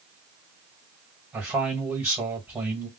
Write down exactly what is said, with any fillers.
I finally saw plain